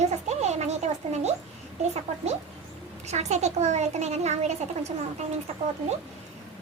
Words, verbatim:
Views వస్తే money అయితే వస్తుందండి. Please support me. షార్ట్స్ అయితే ఎక్కువ వెళ్తున్నాయి కానీ లాంగ్ వీడియోస్ అయితే కొంచెం టైమింగ్స్ తక్కువ అవుతుంది.